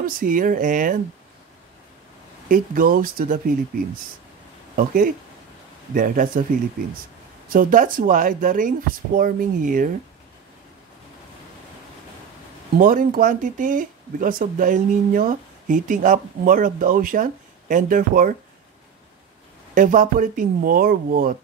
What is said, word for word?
comes here and it goes to the Philippines. Okay? There, that's the Philippines. So that's why the rain is forming here more in quantity because of the El Nino heating up more of the ocean and therefore evaporating more water.